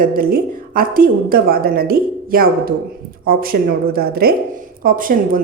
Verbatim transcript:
ಭಾರತದಲ್ಲಿ ಅತಿ ಉದ್ದವಾದ ನದಿ ಯಾವುದು? ಆಪ್ಷನ್ ನೋಡೋದಾದರೆ ಆಪ್ಷನ್ ಒಂದು